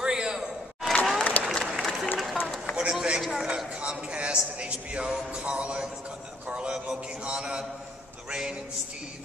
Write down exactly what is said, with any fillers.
Oreo. I want to thank uh, Comcast and H B O, Carla, Carla Mokihana, Lorraine, and Steve.